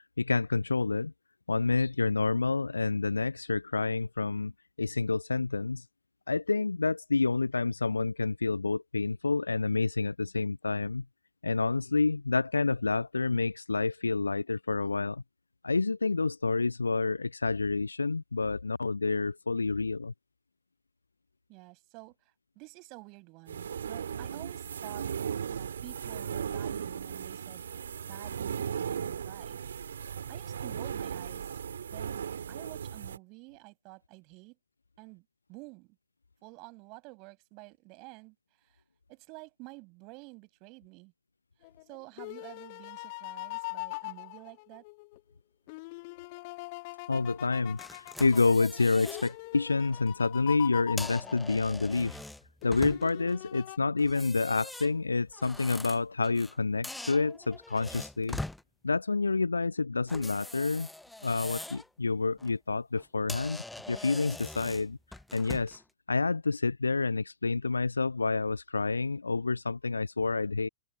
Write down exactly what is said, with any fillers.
You can't control it. One minute you're normal, and the next you're crying from a single sentence. I think that's the only time someone can feel both painful and amazing at the same time. And honestly, that kind of laughter makes life feel lighter for a while. I used to think those stories were exaggeration, but no, they're fully real. Yeah, so this is a weird one. So I always thought uh, people were lying when they said bad news in life. I used to roll my eyes. Then I watched a movie I thought I'd hate, and boom, full on waterworks by the end. It's like my brain betrayed me. So have you ever been surprised by a movie like that? All the time. You go with zero expectations and suddenly you're invested beyond belief. The weird part is, it's not even the acting, it's something about how you connect to it subconsciously. That's when you realize it doesn't matter uh, what y- you were you thought beforehand. Your feelings decide. And yes, I had to sit there and explain to myself why I was crying over something I swore I'd hate.